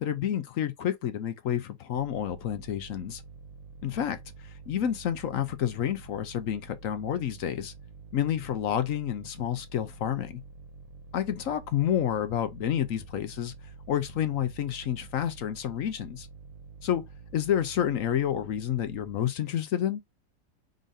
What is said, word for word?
that are being cleared quickly to make way for palm oil plantations. In fact, even Central Africa's rainforests are being cut down more these days, mainly for logging and small-scale farming. I can talk more about any of these places or explain why things change faster in some regions. So, is there a certain area or reason that you're most interested in?